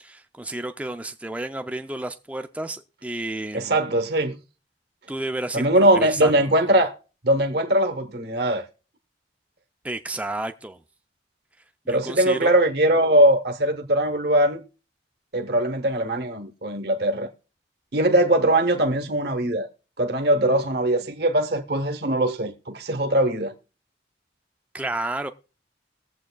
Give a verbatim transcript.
Considero que donde se te vayan abriendo las puertas, eh, Exacto, sí. tú deberás ir También uno donde, donde progresando. encuentra, donde encuentra las oportunidades. Exacto. Pero Yo sí tengo considero, claro que quiero hacer el doctorado en algún lugar, eh, probablemente en Alemania o o en Inglaterra. Y es verdad que cuatro años también son una vida. Cuatro años de doctorado son una vida. Así que qué pasa después de eso no lo sé, porque esa es otra vida. claro,